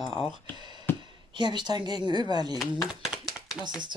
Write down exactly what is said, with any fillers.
auch. Hier habe ich dein Gegenüber liegen. Das ist